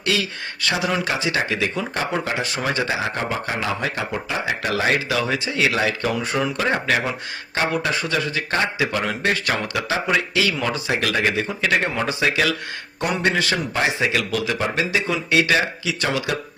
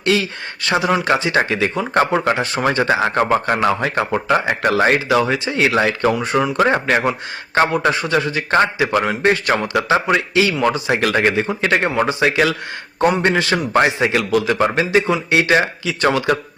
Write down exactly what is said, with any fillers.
এই সাধারণ কাঁচিটাকে দেখুন কাপড় কাটার সময় যাতে আঁকা বাঁকা না হয়, কাপড়টা একটা লাইট দেওয়া হয়েছে, এই লাইটকে অনুসরণ করে আপনি এখন কাপড়টা সোজাসুজি কাটতে পারবেন, বেশ চমৎকার। তারপরে এই মোটরসাইকেলটাকে দেখুন, এটাকে মোটরসাইকেল কম্বিনেশন বাইসাইকেল বলতে পারবেন। দেখুন এইটা কি চমৎকার